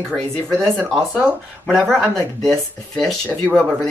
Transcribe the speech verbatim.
crazy for this. And also, whenever I'm like this fish, if you will, but really